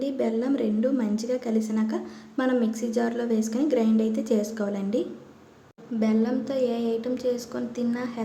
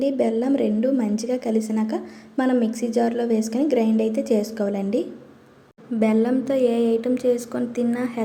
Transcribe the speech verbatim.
ఈ బెల్లం రెండు మంచిగా కలిసినాక మనం మిక్సీ జార్లో వేసుకొని గ్రైండ్ అయితే చేసుకోవాలండి. బెల్లంతో ఏ ఐటెం చేసుకొని తిన్నా